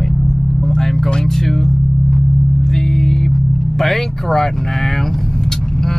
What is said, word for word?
I'm going to the bank right now.